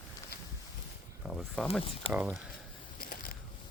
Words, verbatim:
Але саме цікаве